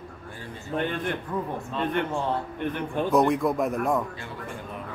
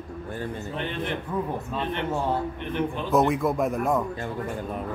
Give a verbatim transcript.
Wait a minute. It's approval, not the law. But we go by the law. Yeah, we go by the law.